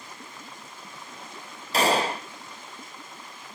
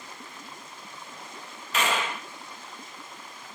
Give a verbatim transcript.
(no speech)